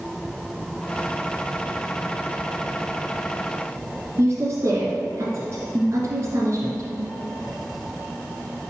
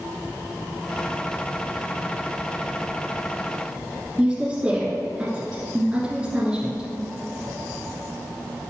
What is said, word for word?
Eustace stared, as if in utter astonishment.